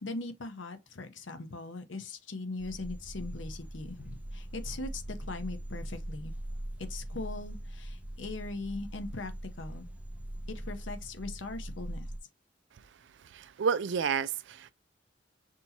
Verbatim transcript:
The Nipa hut, for example, is genius in its simplicity. It suits the climate perfectly. It's cool, airy, and practical. It reflects resourcefulness. Well, yes,